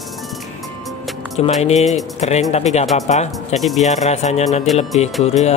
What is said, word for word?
Cuma ini kering tapi gak apa-apa, jadi biar rasanya nanti lebih gurih,